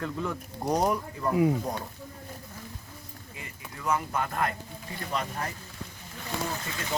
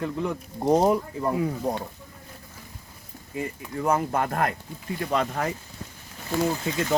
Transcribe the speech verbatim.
নারকেলগুলো গোল এবং বড় এবং বাঁধায় কুর্তিতে বাঁধায় পনেরো থেকে